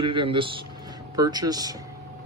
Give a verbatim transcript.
in this purchase.